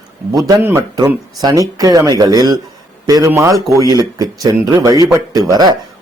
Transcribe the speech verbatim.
புதன் மற்றும் சனிக்கிழமைகளில் பெருமாள் கோயிலுக்கு சென்று வழிபட்டு வர